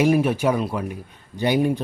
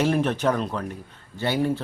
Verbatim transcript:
jail నుంచి వచ్చాడు అనుకోండి, జైలు నుంచి